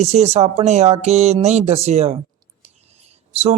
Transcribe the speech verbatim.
ਕਿਸੇ ਸਾਹਮਣੇ ਆ ਕੇ ਨਹੀਂ ਦੱਸਿਆ। ਸੋ